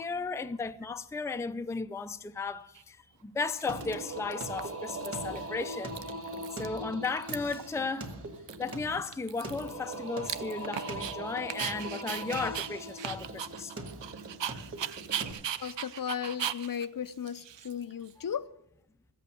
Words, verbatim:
here in the atmosphere, and everybody wants to have best of their slice of Christmas celebration. So, on that note, uh, let me ask you, what old festivals do you love to enjoy, and what are your preparations for the Christmas? First of all, Merry Christmas to you too.